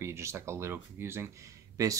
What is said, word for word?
be just like a little confusing. Basically